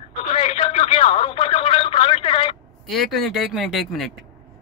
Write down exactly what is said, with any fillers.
तो तूने एक्सेप्ट क्यों किया और ऊपर से बोल रहा है तू प्राइवेट से जाएगा? एक मिनट एक मिनट एक मिनट